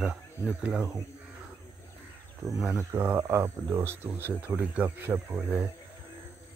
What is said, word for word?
निकला हूँ, तो मैंने कहा आप दोस्तों से थोड़ी गपशप हो जाए।